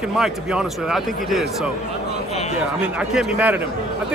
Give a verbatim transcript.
Mike, to be honest with you. I think he did. So, yeah, I mean, I can't be mad at him. I think